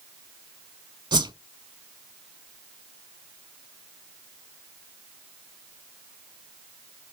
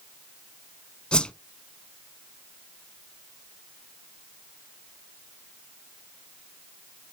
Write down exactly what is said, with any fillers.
(no speech)